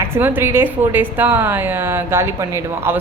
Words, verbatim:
Maximum three days four days தான் காலி பண்ணிவிடுவோம். அவ